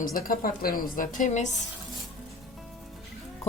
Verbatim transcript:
Kapaklarımız da temiz.